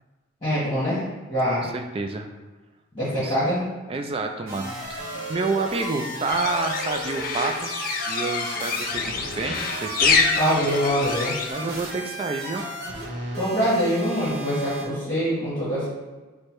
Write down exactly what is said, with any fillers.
É bom, né? Com Já certeza. Com defecada. certeza. Exato, mano. Meu amigo, tá sadio o papo e eu espero que você fique bem, perfeito? Valeu, valeu. Mas eu vou ter que sair, viu? Foi um prazer, viu, mano, conversar com você e com todas